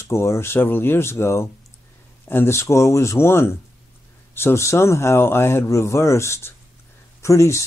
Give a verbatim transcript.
score several years ago, and the score was one. So somehow I had reversed pretty